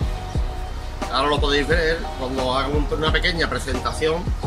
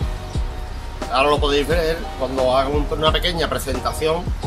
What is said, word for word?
Ahora lo podéis ver cuando haga una pequeña presentación